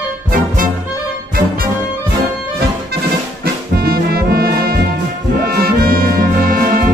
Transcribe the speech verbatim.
(no speech)